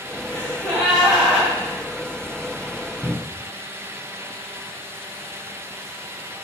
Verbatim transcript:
(no speech)